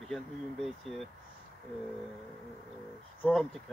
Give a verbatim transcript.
begint nu een beetje uh, vorm te krijgen.